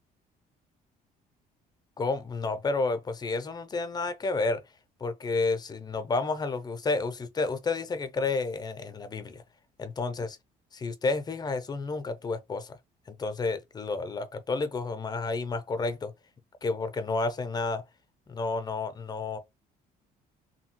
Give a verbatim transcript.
¿Cómo? No, pero pues si eso no tiene nada que ver, porque si nos vamos a lo que usted, o si usted, usted dice que cree en, en la Biblia, entonces, si usted se fija, Jesús nunca tuvo esposa. Entonces, lo- los católicos son más ahí, más correctos, que porque no hacen nada, no, no, no.